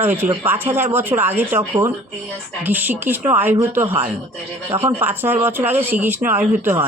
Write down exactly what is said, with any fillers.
হয়েছিল পাঁচ হাজার বছর আগে। তখন শ্রীকৃষ্ণ আবির্ভূত হন, তখন পাঁচ হাজার বছর আগে শ্রীকৃষ্ণ আবির্ভূত হন।